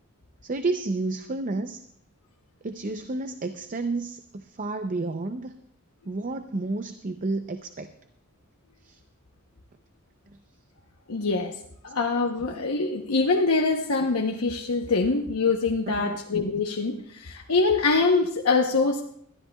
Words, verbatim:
So it is usefulness, its usefulness extends far beyond what most people expect. Yes. Uh, even there is some beneficial thing using that repetition. Even I am uh, so